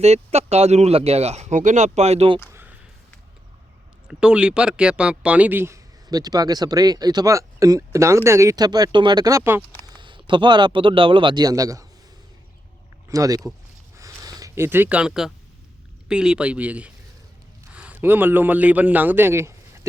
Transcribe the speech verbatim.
ਤੇ ਧੱਕਾ ਜ਼ਰੂਰ ਲੱਗਿਆਗਾ ਕਿਉਂਕਿ ਨਾ ਆਪਾਂ ਜਦੋਂ ਢੋਲੀ ਭਰ ਕੇ ਆਪਾਂ ਪਾਣੀ ਦੀ ਵਿੱਚ ਪਾ ਕੇ ਸਪਰੇ ਇੱਥੋਂ ਆਪਾਂ ਲੰਘ ਦਿਆਂਗੇ, ਇੱਥੇ ਆਪਾਂ ਆਟੋਮੈਟਿਕ ਨਾ ਆਪਾਂ ਫਫਾਰਾ ਆਪਾਂ ਤੋਂ ਡਬਲ ਵੱਜ ਜਾਂਦਾ ਗਾ। ਆਹ ਦੇਖੋ ਇੱਥੇ ਦੀ ਕਣਕ ਪੀਲੀ ਪਾਈ ਪਈ ਹੈਗੀ ਕਿਉਂਕਿ ਮੱਲੋ ਮੱਲੀ ਆਪਾਂ ਲੰਘ ਦਿਆਂਗੇ